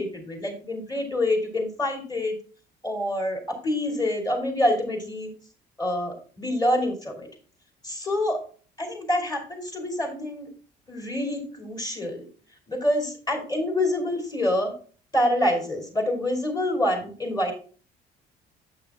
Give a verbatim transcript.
with. Like you can pray to it, you can fight it, or appease it, or maybe ultimately uh, be learning from it. So I think that happens to be something really crucial because an invisible fear paralyzes, but a visible one invites